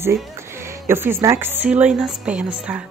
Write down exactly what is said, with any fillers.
Eu fiz na axila e nas pernas, tá?